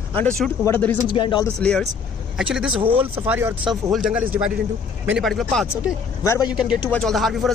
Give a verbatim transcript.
understood what are the reasons behind all these layers. Actually, this whole safari or whole jungle is divided into many particular paths, okay, whereby you can get to watch all the herbivores